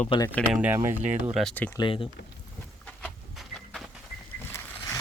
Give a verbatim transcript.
లోపల ఎక్కడ ఏం డ్యామేజ్ లేదు, రస్టిక్ లేదు.